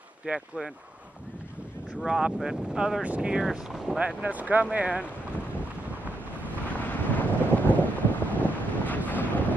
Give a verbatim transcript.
Declan dropping, other skiers letting us come in.